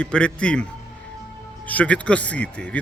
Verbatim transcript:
І перед тим, щоб відкосити,